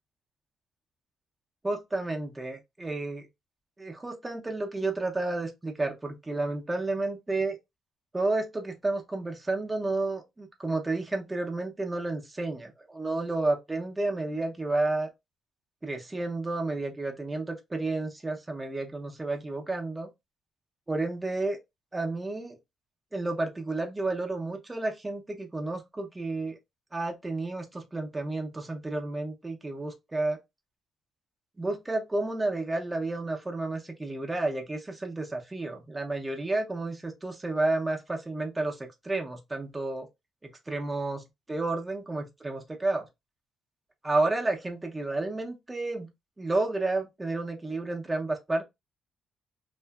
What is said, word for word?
Justamente, eh, eh, justamente es lo que yo trataba de explicar, porque lamentablemente todo esto que estamos conversando no, como te dije anteriormente, no lo enseña, uno lo aprende a medida que va creciendo, a medida que va teniendo experiencias, a medida que uno se va equivocando. Por ende, a mí, en lo particular, yo valoro mucho a la gente que conozco que ha tenido estos planteamientos anteriormente y que busca busca cómo navegar la vida de una forma más equilibrada, ya que ese es el desafío. La mayoría, como dices tú, se va más fácilmente a los extremos, tanto extremos de orden como extremos de caos. Ahora la gente que realmente logra tener un equilibrio entre ambas partes,